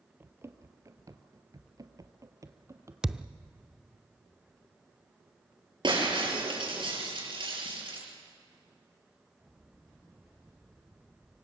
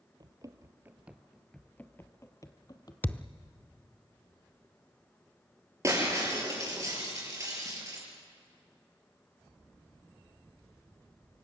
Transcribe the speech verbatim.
(no speech)